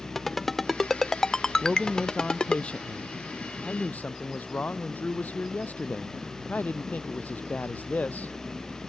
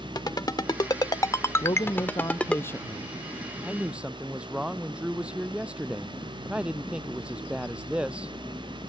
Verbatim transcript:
Logan went on patiently. I knew something was wrong when Drew was here yesterday, but I didn't think it was as bad as this.